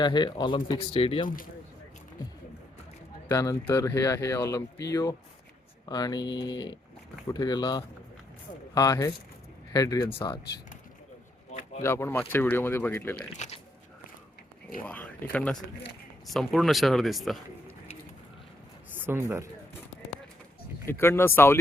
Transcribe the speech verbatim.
आहे Olympic stadium, त्यानंतर हे आहे ऑलिम्पियो आणि कुठे गेला हा आहे हेड्रियन साज जे आपण मागच्या व्हिडिओमध्ये बघितलेले आहे. वा, इकडनं संपूर्ण शहर दिसतं सुंदर. इकडनं सावली